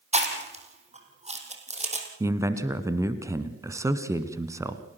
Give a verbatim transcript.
The inventor of a new cannon associated himself